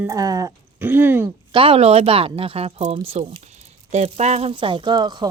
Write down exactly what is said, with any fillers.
เอ่อ เก้าร้อยบาทนะคะพร้อมส่งแต่ป้าคำใสก็ขอ